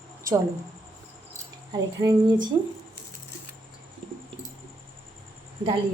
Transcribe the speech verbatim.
চলো। আর এখানে নিয়েছি ডালিয়া।